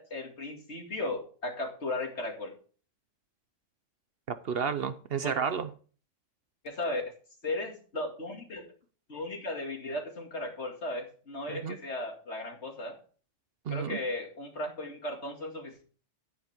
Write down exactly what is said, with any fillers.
el principio a capturar el caracol. Capturarlo, encerrarlo. ¿Qué sabes? Eres lo, tu, única, tu única debilidad es un caracol, ¿sabes? No eres uh-huh. que sea la gran cosa. Creo uh-huh. que un frasco y un cartón son suficientes